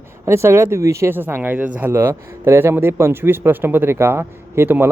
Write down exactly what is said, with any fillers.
आणि सगळ्यात विशेष सांगायचं झालं तर याच्यामध्ये पंचवीस प्रश्नपत्रिका हे तुम्हाला